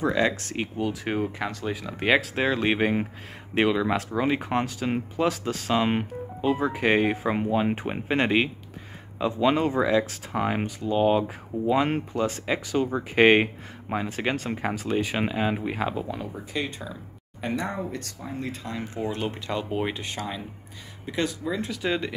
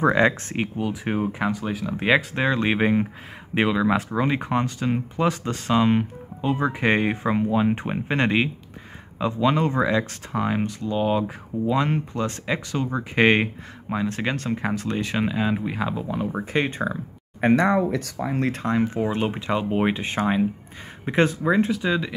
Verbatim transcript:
for x equal to cancellation of the x there, leaving the Euler-Mascheroni constant plus the sum over k from one to infinity of one over x times log one plus x over k minus again some cancellation, and we have a one over k term. And now it's finally time for L'Hopital boy to shine, because we're interested